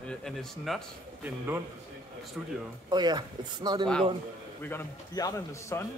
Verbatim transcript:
And it's not in Lund studio. Oh yeah, it's not in wow. Lund. We're gonna be out in the sun